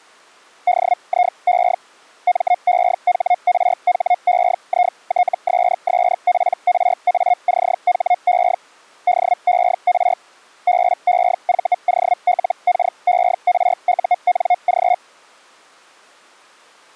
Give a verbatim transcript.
(no speech)